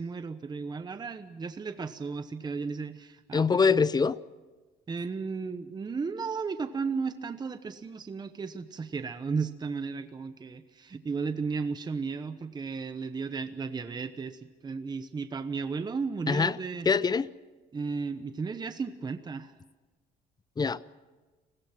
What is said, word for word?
muero, pero igual ahora ya se le pasó, así que ya dice, ¿Es ah, un poco depresivo? en- no, mi papá no es tanto depresivo, sino que es exagerado de esta manera, como que igual le tenía mucho miedo porque le dio dia- la diabetes y, y mi, pa- mi abuelo murió Ajá. ¿Qué de... edad tiene? Eh, y tiene ya cincuenta. Ya.